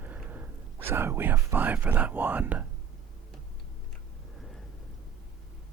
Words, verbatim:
So we have five for that one.